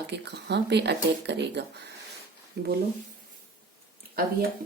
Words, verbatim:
कि कहाँ पे अटैक करेगा। बोलो अब ये